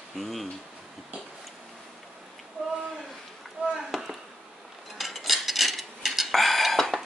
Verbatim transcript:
음.